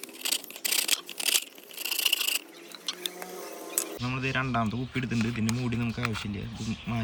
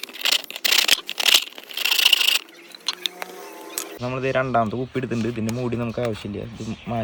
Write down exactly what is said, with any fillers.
നമ്മളിത് രണ്ടാമത്തെ കുപ്പി എടുത്തിട്ടുണ്ട്. ഇതിൻ്റെ മൂടി നമുക്ക് ആവശ്യമില്ല. ഇത്